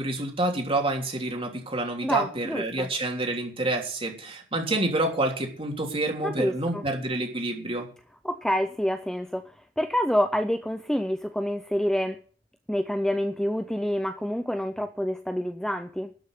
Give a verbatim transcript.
risultati, prova a inserire una piccola novità Beh, per giusto, riaccendere l'interesse. Mantieni però qualche punto fermo per non capisco. perdere l'equilibrio. Ok, sì, ha senso. Per caso hai dei consigli su come inserire dei cambiamenti utili ma comunque non troppo destabilizzanti?